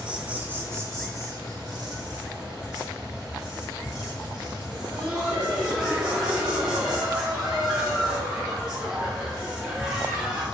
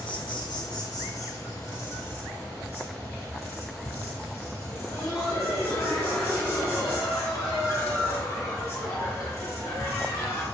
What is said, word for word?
(no speech)